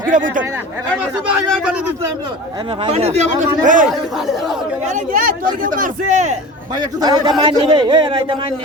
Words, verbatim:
কিরা বুঝছেন এই মাসু ভাই পানি দিতে আমরা পানি দিয়ে আমার কাছে আরে দে তোর কে মারছে ভাই একটু দাঁড়া মান নিবে এই ভাই মান